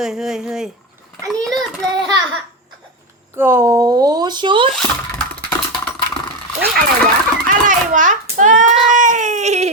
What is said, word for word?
เฮ้ยเฮ้ยเฮ้ยอันนี้หลุดเลยอะโกชุดเอ้ยอะไรวะอะไรวะเฮ้ย